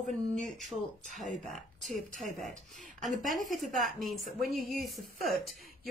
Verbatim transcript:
of a neutral toe bed, toe bed. And the benefit of that means that when you use the foot,